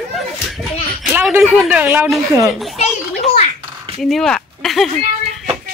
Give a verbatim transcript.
Lau đừng khuôn được, lau đừng khở. Đi níu ạ.